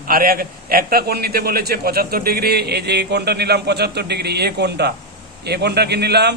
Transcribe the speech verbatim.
আর একটা কোণ নিতে বলেছে পঁচাত্তর ডিগ্রি, এই যে এই কোণটা নিলাম পঁচাত্তর ডিগ্রি, এ কোণটা এ কোণটা কি নিলাম